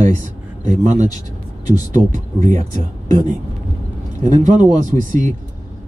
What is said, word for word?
Guys, they managed to stop reactor burning. And in front of us we see